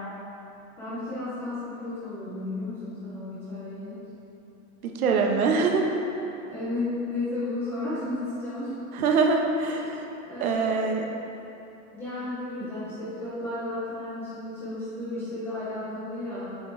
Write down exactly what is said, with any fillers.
Ben bir şey az kalsın pilot oluyordum biliyor musun sen o İtalya'ya gelince? Bir kere mi? Evet, neyse bunu sonra anlatacağım. Ee, Ee, yani bu yüzden işte pilotlar zaten hani şimdi çalıştığım işle de alakalı ya.